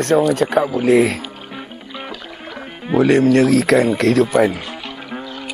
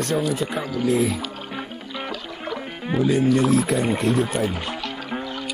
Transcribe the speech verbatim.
Saya orang cakap boleh boleh menyerikan kehidupan.